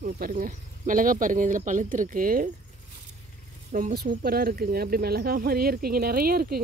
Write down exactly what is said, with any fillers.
இங்கே பாருங்கள் மிளகா பாருங்கள், இதில் பழுத்துருக்கு, ரொம்ப சூப்பராக இருக்குங்க. அப்படி மிளகா மாதிரியே இருக்குங்க, நிறையா இருக்குங்க.